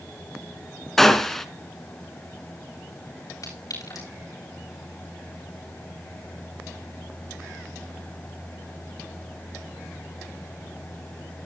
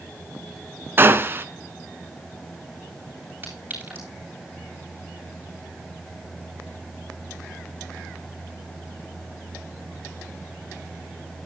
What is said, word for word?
(no speech)